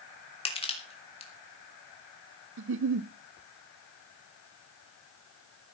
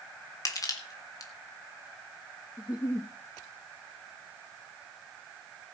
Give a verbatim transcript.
(no speech)